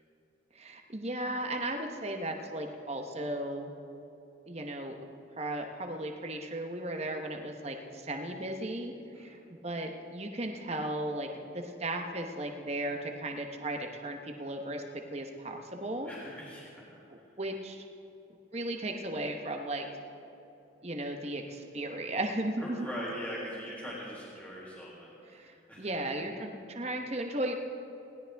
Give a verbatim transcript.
Yeah, and I would say that's, like, also, you know, pro probably pretty true. We were there when it was, like, semi-busy, but you can tell, like, the staff is, like, there to kinda try to turn people over as quickly as possible, Yeah. which really takes away from, like, you know, the experience. Right, yeah, 'cause you're trying to just enjoy yourself and Yeah, you're try trying to enjoy